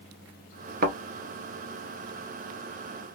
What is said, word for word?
(no speech)